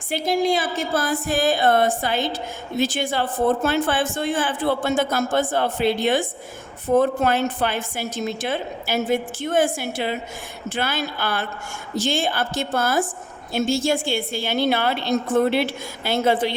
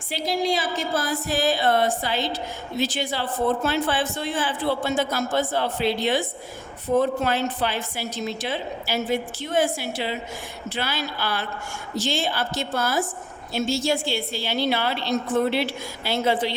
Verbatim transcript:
Secondly, आपके पास है side which is of four point five, so you have to open the compass of radius four point five centimetre and with Q as centre draw an arc. ये आपके पास ambiguous case है, यानी not included angle. तो